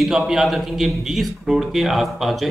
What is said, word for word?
तो आप याद रखेंगे बीस करोड़ के आसपास जो